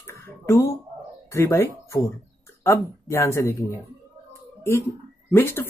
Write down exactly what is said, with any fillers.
To three by four. अब ध्यान से देखेंगे, इन मिक्स्ड